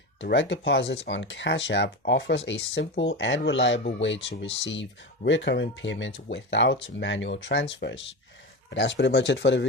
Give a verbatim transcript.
Direct deposits on Cash App offers a simple and reliable way to receive recurring payments without manual transfers. But that's pretty much it for the video.